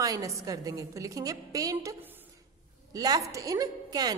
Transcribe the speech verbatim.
Minus कर देंगे तो लिखेंगे पेंट लेफ्ट इन कैन।